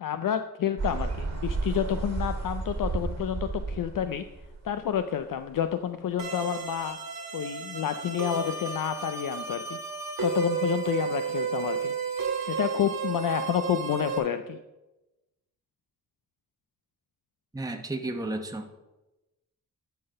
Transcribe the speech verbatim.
আমরা খেলতাম আরকি। বৃষ্টি যতক্ষণ না থামতো ততক্ষণ পর্যন্ত তো খেলতামই। তারপরেও খেলতাম যতক্ষণ পর্যন্ত আমার মা ওই লাঠি নিয়ে আমাদেরকে না তাড়িয়ে আনতো আর কি, ততক্ষণ পর্যন্তই আমরা খেলতাম আর কি। এটা খুব মানে এখনো খুব মনে পড়ে আর কি। হ্যাঁ, ঠিকই বলেছো।